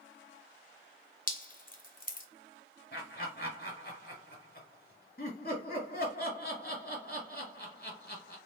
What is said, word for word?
(no speech)